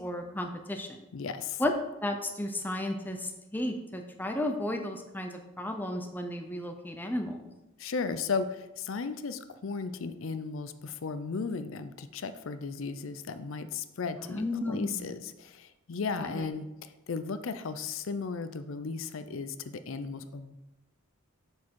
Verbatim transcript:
or competition. Yes. What steps do scientists take to try to avoid those kinds of problems when they relocate animals? Sure. So scientists quarantine animals before moving them to check for diseases that might spread to new Oh, places. Yeah, okay. and they look at how similar the release site is to the animal's